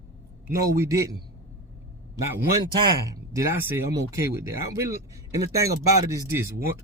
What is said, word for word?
No, we didn't. Not one time did I say I'm okay with that. I'm really, and the thing about it is this: one,